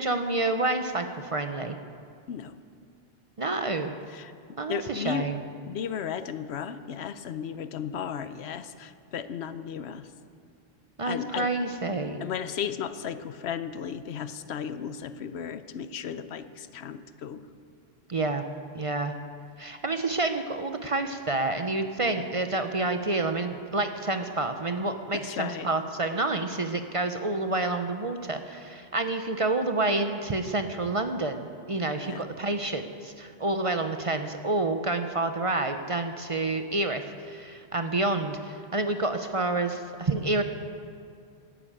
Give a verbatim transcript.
John Muir Way cycle friendly? No. No? Oh, that's a shame. Near, nearer Edinburgh, yes, and nearer Dunbar, yes, but none near us. That's and, crazy. And, and when I say it's not cycle friendly, they have stiles everywhere to make sure the bikes can't go. Yeah, yeah. I mean, it's a shame you've got all the coast there, and you would think that that would be ideal. I mean, like the Thames Path, I mean, what makes the Thames Path so nice is it goes all the way along the water, and you can go all the way into central London, you know, if you've got the patience, all the way along the Thames, or going farther out, down to Erith and beyond. I think we've got as far as, I think Erith